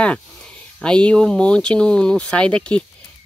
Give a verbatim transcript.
Aí o monte não, não sai daqui.